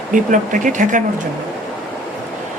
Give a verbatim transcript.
বিপ্লবটাকে ঠেকানোর জন্য।